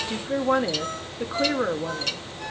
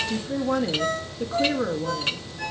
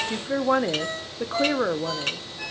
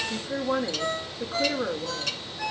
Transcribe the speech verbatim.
deeper one is, the clearer one is.